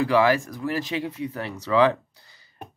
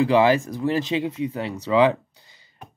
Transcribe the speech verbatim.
guys, is we're going to check a few things, right?